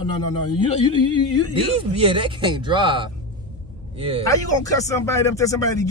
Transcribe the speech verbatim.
No, no, no. You, you, you, you, These, you. Yeah, they can't drive. Yeah. How you gonna cut somebody up to somebody?